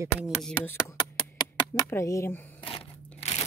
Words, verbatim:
Это не звездку. Ну, проверим.